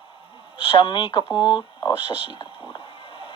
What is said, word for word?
शम्मी कपूर और शशि कपूर।